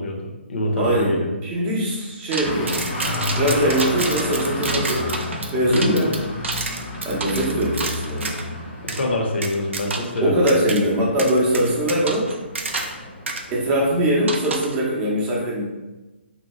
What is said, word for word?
Yumurta. Aynen. Şimdi hiç şey yapıyor. Biraz da yumurta, biraz saçma saçma. Beyazın da. Yani çok seviyorum. O kadar sevmiyorum ben, çok seviyorum. O kadar sevmiyorum. Hatta böyle sarısını ver bana. Etrafını yerim, sarısını bırakın. Yani misafir edin.